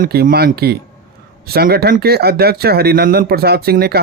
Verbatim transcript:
की मांग की। संगठन के अध्यक्ष हरिनंदन प्रसाद सिंह ने कहा